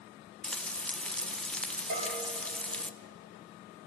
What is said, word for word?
(no speech)